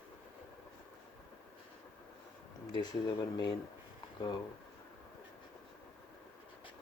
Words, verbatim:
This is our main curve.